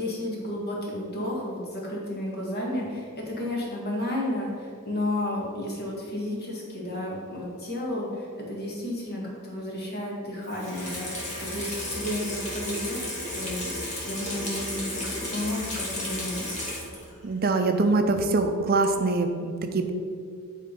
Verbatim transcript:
Десять глубокий вдох вот с закрытыми глазами. Это, конечно, банально, но если вот физически, да, вот телу, это действительно как-то возвращает дыхание, да. Вот если себе это говорить, то я думаю, немножко поменять. Да, я думаю, это все классные такие